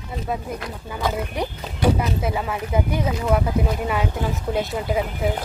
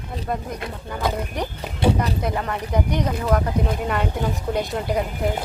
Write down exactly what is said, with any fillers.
ಅಲ್ಲಿ ಬಂದು ಹೋಗಿ ಮಕ್ಕಳ ಮಾಡ್ಬೇಕು ರೀ ಊಟ ಅಂತ ಎಲ್ಲ ಮಾಡಿದ್ದಾತಿ ಈಗ ಅಲ್ಲಿ ಹೋಗಾಕತ್ತೀನಿ ನೋಡಿರಿ ನಾಳೆ ನಮ್ಮ ಸ್ಕೂಲ್ ಎಷ್ಟು ಗಂಟೆಗೆ ಅಂತ ಹೇಳಿ